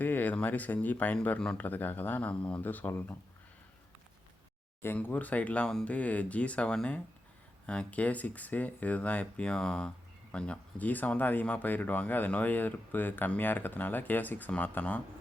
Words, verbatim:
இது மாதிரி செஞ்சு பயன்பெறணுன்றதுக்காக தான் நம்ம வந்து சொல்கிறோம். எங்கள் ஊர் சைட்லாம் வந்து ஜி செவனு கே சிக்ஸு இது தான் எப்பயும் கொஞ்சம் ஜி செவன் தான் அதிகமாக பயிரிடுவாங்க. அது நோய் எதிர்ப்பு கம்மியாக இருக்கிறதுனால கே சிக்ஸ் மாற்றணும்.